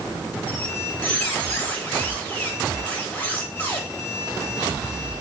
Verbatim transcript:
(no speech)